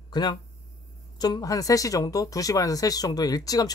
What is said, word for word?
그냥 좀 한 세 시 정도, 두 시 반에서 세 시 정도 일찌감치